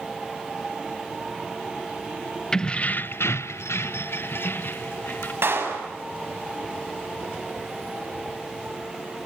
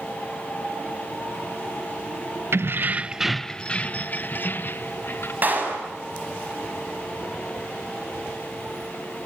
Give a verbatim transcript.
(no speech)